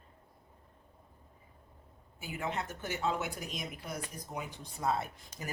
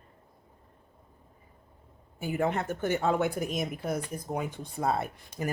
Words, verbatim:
And you don't have to put it all the way to the end because it's going to slide. And then